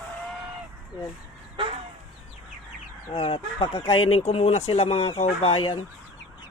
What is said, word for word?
Yan. At pakakainin ko muna sila mga kaubayan.